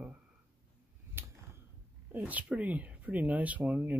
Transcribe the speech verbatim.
It's pretty pretty nice one, you know.